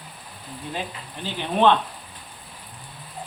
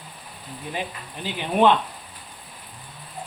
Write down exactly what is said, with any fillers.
กินได้อันนี้แกงหัว